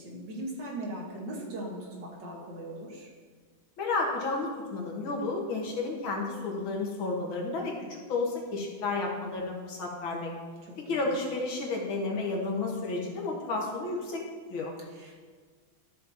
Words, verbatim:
Bilimsel merakı nasıl canlı tutmak daha kolay olur? Merakı canlı tutmanın yolu gençlerin kendi sorularını sormalarına ve küçük de olsa keşifler yapmalarına fırsat vermek. Çok Fikir güzel. alışverişi ve deneme yanılma süreci de motivasyonu yüksek tutuyor.